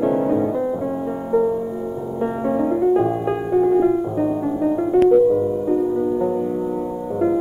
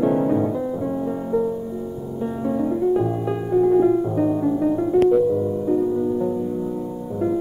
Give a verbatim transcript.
(no speech)